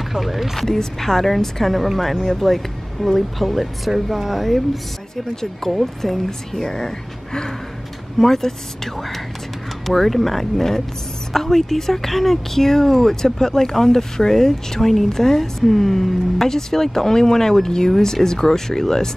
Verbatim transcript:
colors. These patterns kind of remind me of like really Pulitzer vibes. I see a bunch of gold things here. Martha Stewart. Word magnets. Oh wait, these are kind of cute to put like on the fridge. Do I need this? Hmm. I just feel like the only one I would use is grocery list.